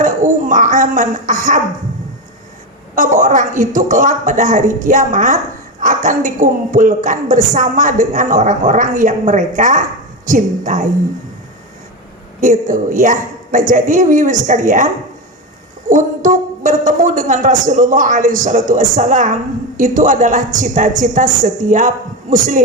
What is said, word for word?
ma'aman ahab, bahwa orang itu kelak pada hari kiamat akan dikumpulkan bersama dengan orang-orang yang mereka cintai. Gitu ya. Nah jadi ibu sekalian, untuk bertemu dengan Rasulullah alaihi salatu wassalam itu adalah cita-cita setiap muslim.